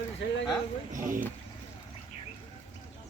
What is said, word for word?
হ্যাঁ